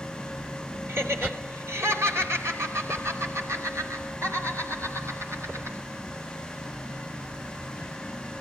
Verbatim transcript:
(no speech)